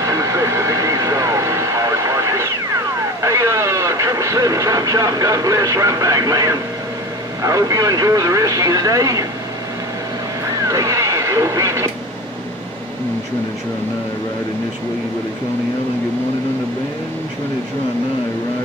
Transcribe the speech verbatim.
Hey, uh, triple seven Chop Chop, God bless, right back, man. I hope you enjoy the rest of your day. Take it easy, O P T. I'm trying to try nine riding this way in Willie County Island. Good morning on the band. Trying to try nine riding.